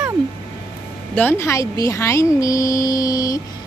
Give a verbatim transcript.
Don't hide behind me.